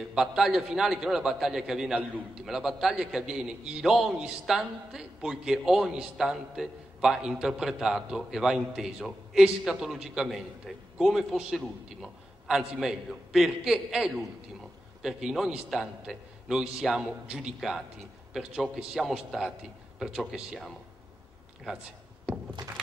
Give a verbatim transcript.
Battaglia finale che non è la battaglia che avviene all'ultimo, è la battaglia che avviene in ogni istante, poiché ogni istante va interpretato e va inteso escatologicamente, come fosse l'ultimo, anzi meglio, perché è l'ultimo, perché in ogni istante noi siamo giudicati per ciò che siamo stati, per ciò che siamo. Grazie.